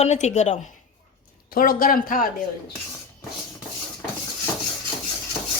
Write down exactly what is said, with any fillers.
નથી ગરમ, થોડો ગરમ થવા દેવો.